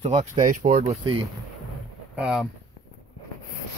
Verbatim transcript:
deluxe dashboard with the um,